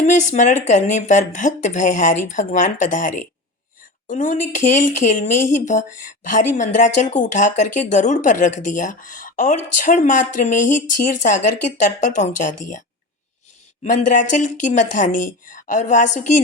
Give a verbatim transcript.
में स्मरण करने पर भक्त भयहारी भगवान पधारे। उन्होंने खेल खेल में ही भारी मंदराचल को उठा करके गरुड़ पर रख दिया और क्षण मात्र में ही क्षीर सागर के तट पर पहुंचा दिया। मंदराचल की मथानी और वासुकी